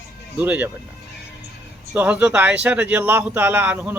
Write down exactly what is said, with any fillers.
দূরে যাবেন না। তো হযরত আয়েশা রাদিয়াল্লাহু তাআলা আনহা